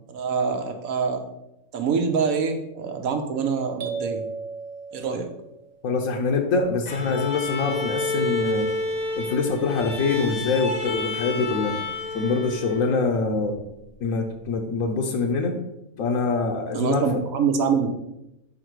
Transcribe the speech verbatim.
أنا هيبقى تمويل بقى إيه، أدعمكم أنا ماديا. إيه رأيك؟ خلاص احنا نبدأ، بس احنا عايزين بس نعرف نقسم آه، الفلوس هتروح على فين وازاي والك- والحاجات دي كلها، عشان برضه الشغلانة ما ما ما تبص مننا. فأنا عايزين أنا أصلا نعرف. متحمس أعمل